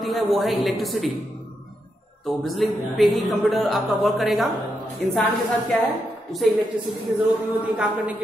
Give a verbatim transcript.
है वो है इलेक्ट्रिसिटी। तो बिजली पे ही कंप्यूटर आपका वर्क करेगा। इंसान के साथ क्या है, उसे इलेक्ट्रिसिटी की जरूरत नहीं होती है काम करने के लिए।